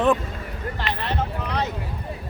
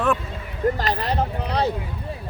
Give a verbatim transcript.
ขึ้นใหม่ครับน้องพลอย